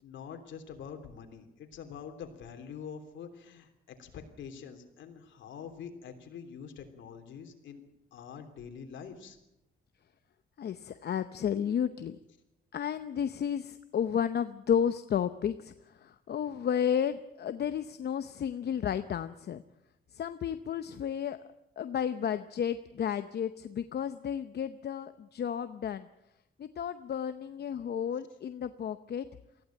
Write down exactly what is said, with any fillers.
not just about money, it's about the value of uh, expectations and how we actually use technologies in our daily lives. Yes, absolutely. And this is one of those topics uh, where uh, there is no single right answer. Some people swear uh, by budget gadgets because they get the job done without burning a hole in the pocket.